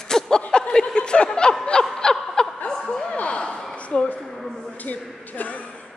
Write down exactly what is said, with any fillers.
Oh, cool. Slow it for a little more tip.